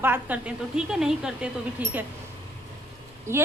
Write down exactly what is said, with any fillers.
बात करते हैं तो ठीक है, नहीं करते तो भी ठीक है। ये